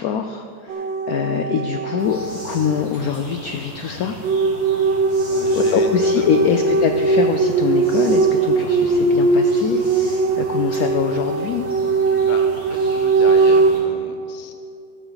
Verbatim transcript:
Sport, heu et du coup, comment aujourd'hui tu vis tout ça? Au au aussi et est-ce que tu as pu faire aussi ton école? Est-ce que ton cursus s'est bien passé? Heu, comment ça va aujourd'hui? Bah, en fait, derrière, hem, s